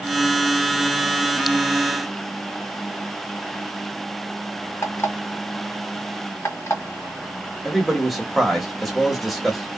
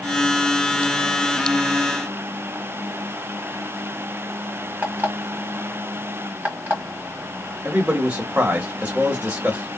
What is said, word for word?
Everybody was surprised, as well as disgusted.